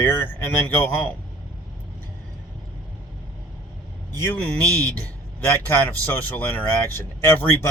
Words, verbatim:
beer and then go home. You need that kind of social interaction. Everybody